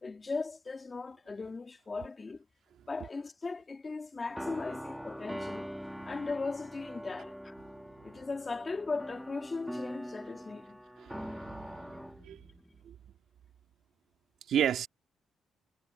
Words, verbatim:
It just does not uh, diminish quality, but instead it is maximizing potential and diversity in talent. It is a subtle but a crucial change that is needed. Yes,